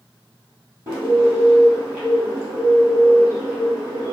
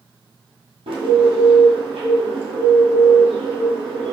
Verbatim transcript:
(no speech)